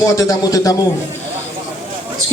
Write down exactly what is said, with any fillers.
Tetamu-tetamu